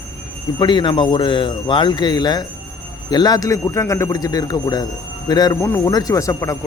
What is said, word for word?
இப்படி நம்ம ஒரு வாழ்க்கையில் எல்லாத்துலேயும் குற்றம் கண்டுபிடிச்சிட்டு இருக்கக்கூடாது. பிறர் முன் உணர்ச்சி வசப்படக்கூடாது.